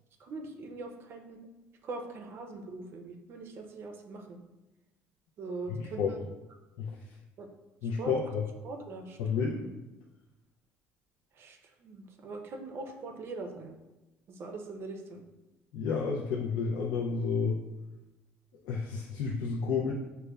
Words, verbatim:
Ich komme nicht irgendwie auf keinen, ich komme auf keinen Hasenberuf irgendwie. Ich bin mir nicht ganz sicher, was die machen. So, die Ein Sport. könnten was- Ein Sport, Sportler. Sportler, stimmt. Athleten. Stimmt. Aber könnten auch Sportlehrer sein. Das ist alles in der Richtung. Ja, also könnten vielleicht anderen so. Das ist natürlich ein bisschen komisch.